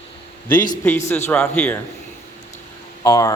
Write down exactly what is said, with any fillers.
These pieces right here are